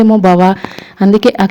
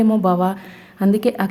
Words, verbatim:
ఏమో బావా, అందుకే